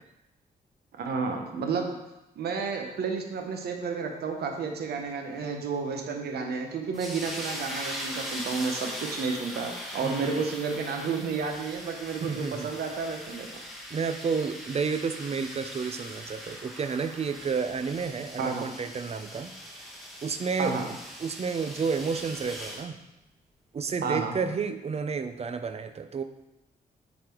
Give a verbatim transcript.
हाँ, मतलब मैं प्लेलिस्ट में अपने सेव करके रखता हूँ काफ़ी अच्छे गाने गाने हैं जो वेस्टर्न के गाने हैं, क्योंकि मैं गिना-चुना गाना वेस्टर्न का सुनता हूँ, मैं सब कुछ नहीं सुनता। और मेरे को सिंगर के नाम भी उतने याद नहीं है, बट मेरे को जो पसंद आता है मैं सुन लेता हूँ। मैं आपको डाइवेटस मेल का स्टोरी सुनना चाहता हूँ। वो क्या है ना कि एक एनिमे है हाँ अटैक हाँ ऑन टाइटन नाम का। उसमें हाँ हाँ उसमें वो जो इमोशंस रहते हैं ना, उसे हाँ देखकर हाँ ही उन्होंने वो गाना बनाया था। तो